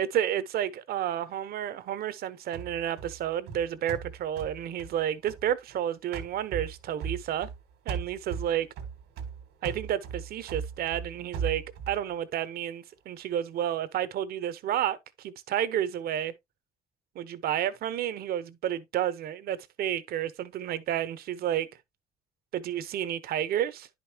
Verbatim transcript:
It's a, it's like uh, Homer Homer Simpson in an episode. There's a bear patrol, and he's like, "This bear patrol is doing wonders," to Lisa, and Lisa's like, "I think that's facetious, Dad," and he's like, "I don't know what that means," and she goes, "Well, if I told you this rock keeps tigers away, would you buy it from me?" And he goes, "But it doesn't. That's fake," or something like that, and she's like, "But do you see any tigers?"